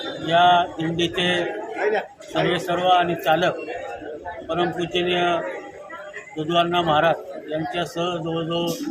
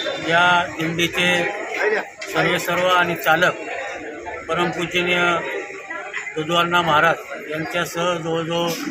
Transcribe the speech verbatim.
या दिंडीचे सर्व सर्व आणि चालक परमपूजनीय दुधवाना महाराज यांच्यासह जवळजवळ